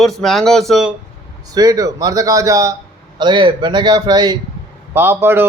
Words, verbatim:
fruits mangoes, sweet మడత కాజా, అలాగే బెండకాయ ఫ్రై, పాపడు,